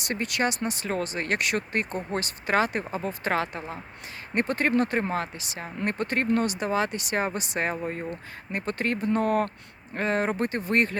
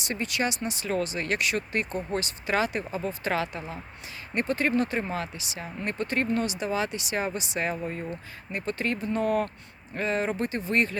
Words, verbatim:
собі час на сльози, якщо ти когось втратив або втратила. Не потрібно триматися, не потрібно здаватися веселою, не потрібно робити вигляд,